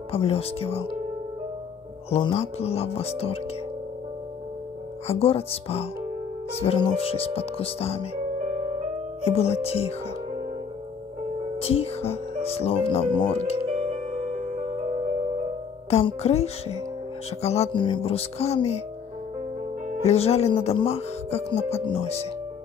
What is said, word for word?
поблескивал. Луна плыла в восторге, а город спал, свернувшись под кустами, и было тихо, тихо, словно в морге. Там крыши шоколадными брусками лежали на домах, как на подносе.